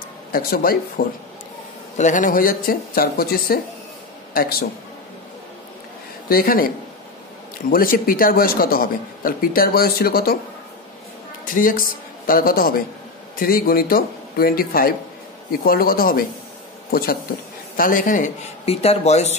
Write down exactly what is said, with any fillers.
একশো by four. তাহলে এখানে হয়ে যাচ্ছে চার পঁচিশে একশো। তো এখানে বলেছে পিটার বয়স কত হবে, তাহলে পিটার বয়স ছিল কত থ্রি এক্স, তাহলে কত হবে থ্রি গুণিত টোয়েন্টি ফাইভ ইকুয়াল টু কত হবে পঁচাত্তর। তাহলে এখানে পিটার বয়স